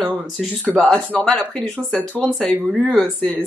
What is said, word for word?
Hein. C'est juste que bah c'est normal, après les choses ça tourne, ça évolue, c'est